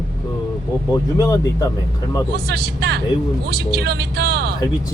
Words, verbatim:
그 뭐 뭐 유명한 데 있다며. 갈마도 헛솔 식당 매운 오십 킬로미터 뭐 갈비찜